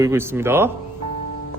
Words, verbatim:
보이고 있습니다.